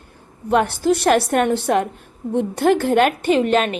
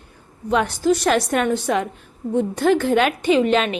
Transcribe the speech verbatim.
वास्तुशास्त्रानुसार बुद्ध घरात ठेवल्याने